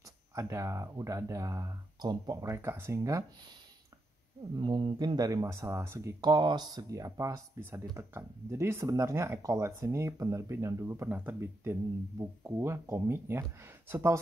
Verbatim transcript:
ada udah ada kelompok mereka, sehingga mungkin dari masalah segi cost, segi apa bisa ditekan. Jadi sebenarnya Echolets ini penerbit yang dulu pernah terbitin buku komik ya. Setahu